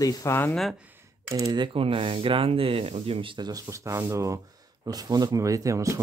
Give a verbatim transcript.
dei fan ed è con grande, oddio mi si sta già spostando lo sfondo, come vedete è uno sfondo